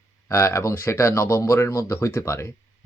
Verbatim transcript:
এবং সেটা নভেম্বরের মধ্যে হইতে পারে।